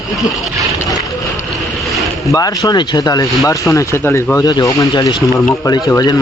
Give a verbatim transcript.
બારસો ને છેતાલીસ બારસો ને છેતાલીસ ભાવ છે. ઓગણચાલીસ નંબર મગફળી છે. વજન